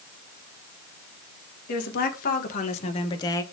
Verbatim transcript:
There was a black fog upon this November day,